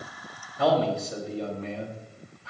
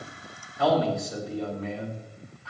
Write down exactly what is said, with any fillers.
"Tell me," said the young man.